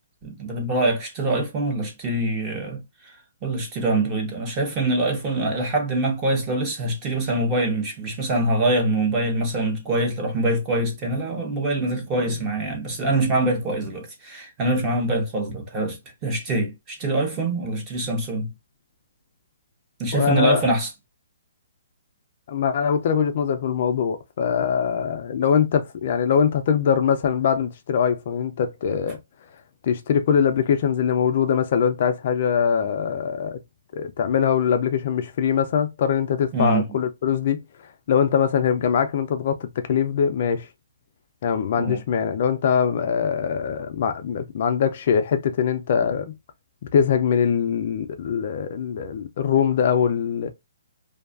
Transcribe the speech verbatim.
طب برأيك اشتري ايفون ولا اشتري ولا اشتري اندرويد؟ انا شايف ان الايفون الى حد ما كويس لو لسه هشتري مثلا موبايل، مش مش مثلا هغير من موبايل مثلا كويس لأروح موبايل كويس تاني. لا، هو الموبايل مازال كويس معايا يعني، بس انا مش معايا موبايل كويس دلوقتي. انا مش معايا موبايل خالص دلوقتي. هشت- هشتري اشتري ايفون ولا اشتري سامسونج؟ انا شايف ان وانا الايفون احسن. ما انا قلت لك وجهة نظري في الموضوع. فلو انت في يعني لو انت هتقدر مثلا بعد ما تشتري ايفون انت ت- تشتري كل الابليكيشنز اللي موجوده، مثلا لو انت عايز حاجه تعملها والابليكيشن مش فري مثلا تضطر ان انت تدفع امم. كل الفلوس دي. لو انت مثلا هيبقى معاك ان انت تغطي التكاليف دي ماشي، يعني ما عنديش مانع. لو انت آه، ما ما عندكش حته ان انت بتزهق من ال... ال... ال... الروم ده او ال...